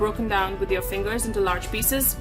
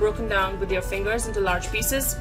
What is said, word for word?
broken down with your fingers into large pieces.